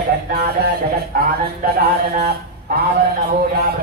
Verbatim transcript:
जगन्नाथ जगत् आनंद धारण आवरण हो